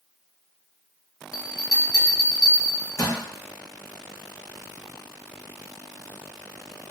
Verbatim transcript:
(no speech)